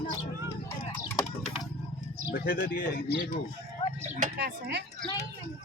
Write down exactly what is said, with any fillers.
बैठे थे ये ये को